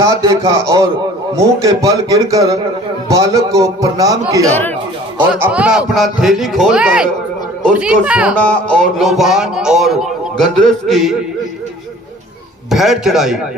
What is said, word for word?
देखा और मुंह के बल गिरकर बालक को प्रणाम किया और अपना अपना थैली खोलकर उसको सोना और लोबान और गंधरस की भेंट चढ़ाई।